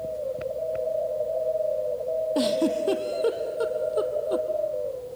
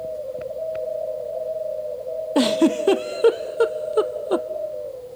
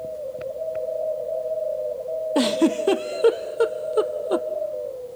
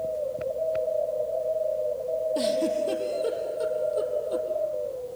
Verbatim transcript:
(no speech)